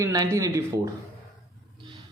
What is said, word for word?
In nineteen eighty-four,